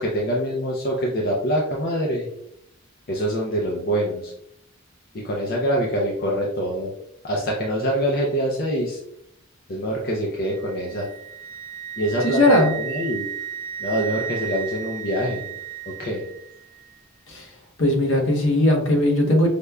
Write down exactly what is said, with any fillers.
que tenga el mismo socket de la placa madre, esos son de los buenos. Y con esa gráfica le corre todo. Hasta que no salga el G T A seis, es mejor que se quede con esa. Y esa ¿Sí será? Ahí, no, es mejor que se la use en un viaje. ¿O qué? Pues mira que sí, aunque yo tengo